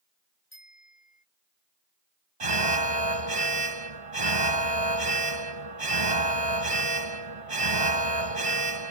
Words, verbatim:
(no speech)